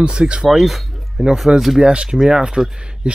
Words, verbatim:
six five. I know fellas will be asking me after, is